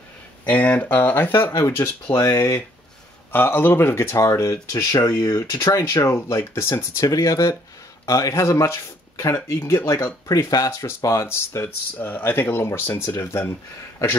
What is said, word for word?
And uh, I thought I would just play uh, a little bit of guitar to, to show you, to try and show like the sensitivity of it. Uh, it has a much kind of, you can get like a pretty fast response that's uh, I think a little more sensitive than a